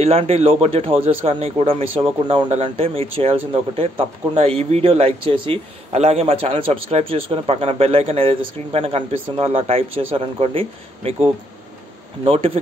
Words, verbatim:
ఇలాంటి లో budget houses కానీ కూడా మిస్ అవ్వకుండా ఉండాలంటే మీరు చేయాల్సింది ఒకటే, తప్పకుండా ఈ వీడియో లైక్ చేసి అలాగే మా ఛానల్ సబ్స్క్రైబ్ చేసుకుని పక్కన బెల్ ఐకాన్ ఏదైతే స్క్రీన్ పైన కనిపిస్తుందో అలా టైప్ చేశారనుకోండి, మీకు నోటిఫికేషన్